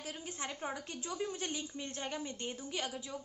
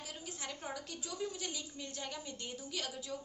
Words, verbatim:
दे दूँगी सारे प्रोडक्ट की, जो भी मुझे लिंक मिल जाएगा मैं दे दूँगी। अगर जो